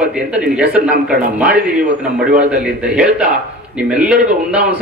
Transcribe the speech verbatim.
ಅಂತ ನಿನ್ಗೆ ಹೆಸರು ನಾಮಕರಣ ಮಾಡಿದೀವಿ ಇವತ್ತು ನಮ್ಮ ಮಡಿವಾಳದಲ್ಲಿ ಅಂತ ಹೇಳ್ತಾ ನಿಮ್ಮೆಲ್ಲರಿಗೂ ಒಂದ